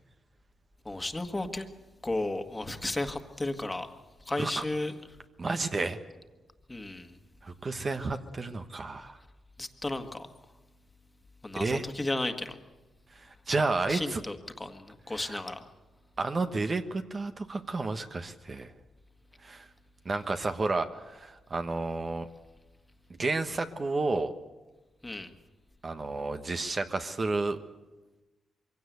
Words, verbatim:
まあ推しの子は結構、まあ、伏線張ってるから、回収、マジでうん、伏線張ってるのか。ずっとなんか、まあ謎解え、きじゃないけど、じゃああいヒンつ、トとかを残しながら。あのディレクターとかか、もしかして。なんかさ、ほら、あのー原作を、うん。あのー実写化する